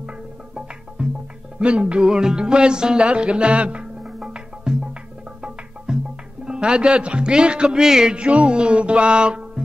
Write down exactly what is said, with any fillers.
من دون دواس الأغلاف هذا تحقيق بيشوفه